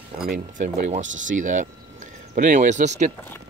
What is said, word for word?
I mean, if anybody wants to see that. But anyways, let's get